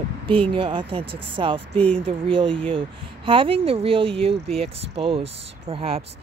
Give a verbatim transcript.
being your authentic self, being the real you, having the real you be exposed, perhaps.